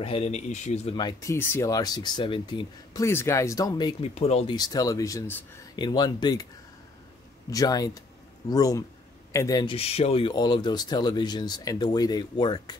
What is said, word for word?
had any issues with my T C L R six seventeen. Please guys, don't make me put all these televisions in one big giant room and then just show you all of those televisions and the way they work.